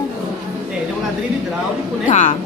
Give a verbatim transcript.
Ed è un ladrillo idraulico, né? Tá.